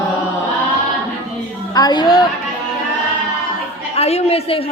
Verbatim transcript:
Are you, are you missing her?